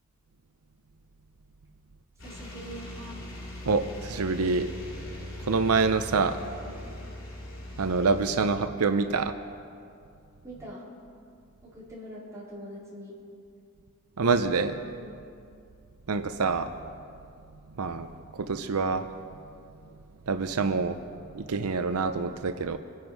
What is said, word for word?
お、久しぶり。この前のさ、あの、ラブシャの発表見た？見た。送ってもらった友達に。あ、マジで？なんかさ、まあ、今年は、ラブシャもいけへんやろなと思ってたけど、